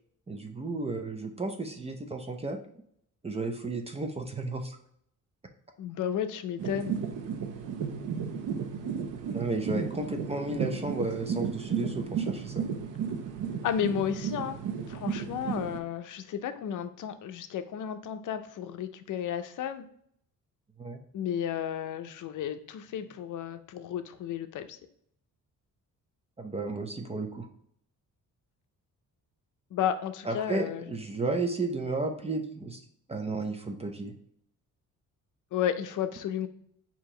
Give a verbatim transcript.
Et du coup, heu, je pense que si j'étais dans son cas, j'aurais fouillé tout mon pantalon. Bah, ouais, tu m'étonnes. Non, mais j'aurais complètement mis la chambre, heu, sens dessus-dessous pour chercher ça. Ah, mais moi aussi, hein. Franchement, heu, je sais pas combien de temps jusqu'à combien de temps tu as pour récupérer la somme Ouais. mais heu, j'aurais tout fait pour, heu, pour retrouver le papier. Ah bah, moi aussi pour le coup. Bah, en tout cas, Après, heu j'aurais essayé de me rappeler de ce ah non, il faut le papier. Ouais, il faut absolument